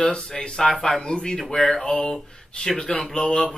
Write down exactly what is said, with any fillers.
just a sci-fi movie to where, oh, ship is gonna blow up.